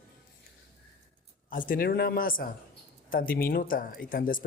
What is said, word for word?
Al tener una masa tan diminuta y tan despreciable,